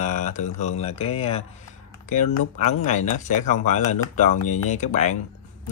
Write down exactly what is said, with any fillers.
à, thường thường là cái cái nút ấn này nó sẽ không phải là nút tròn như nha các bạn.